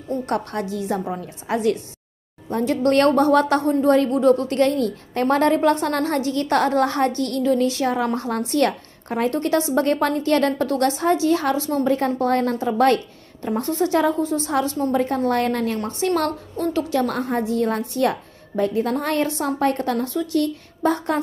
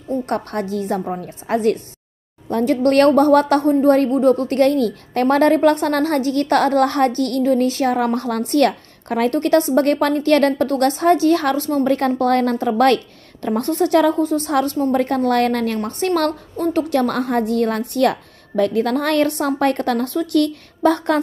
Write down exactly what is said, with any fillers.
ungkap Haji Zamroniat Aziz. Lanjut beliau bahwa tahun dua ribu dua puluh tiga ini, tema dari pelaksanaan haji kita adalah Haji Indonesia Ramah Lansia. Karena itu kita sebagai panitia dan petugas haji harus memberikan pelayanan terbaik, termasuk secara khusus harus memberikan layanan yang maksimal untuk jamaah haji lansia, baik di tanah air sampai ke tanah suci, bahkan